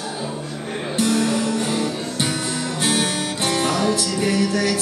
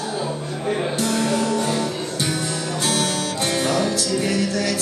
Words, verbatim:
(no speech)